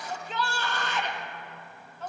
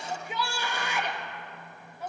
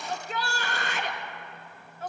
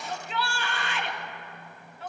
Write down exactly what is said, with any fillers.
Oh, God!